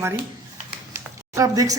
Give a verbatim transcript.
हमारी। तो आप देख सकते